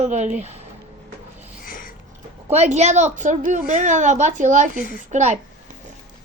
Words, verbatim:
Ko je gledao Srbiju, mene nabaci like i subscribe.